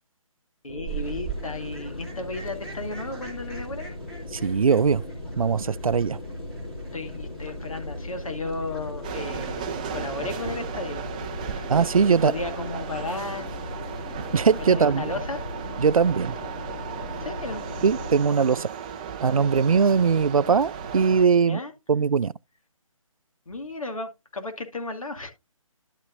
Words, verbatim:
Sí, y viste ahí, ¿viste para ir al estadio nuevo cuando te inaugure? Sí, obvio. Vamos a estar allá. Estoy, estoy esperando ansiosa, yo eh, colaboré con el estadio. Ah, sí, yo, ta- Podía como pagar yo, eh, una tam- losa. yo también. ¿En serio? Sí, tengo una losa. A nombre mío, de mi papá y de ¿Ya? con mi cuñado. Mira, va- capaz que estemos al lado.